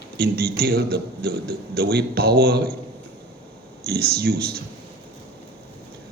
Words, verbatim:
in detail the, the, the, the way power is used.